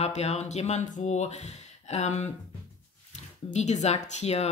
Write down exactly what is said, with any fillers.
habe, ja, und jemand, wo, ähm, wie gesagt, hier